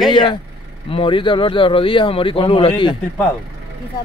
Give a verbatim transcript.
¿Morir de dolor de rodillas o morir con Lula aquí? Destripado.